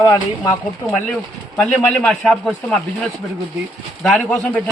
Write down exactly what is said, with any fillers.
కావాలి. మా కొట్టు మళ్ళీ మళ్ళీ మళ్ళీ మా షాప్కి వస్తే మా బిజినెస్ పెరుగుద్ది. దానికోసం పెట్టిన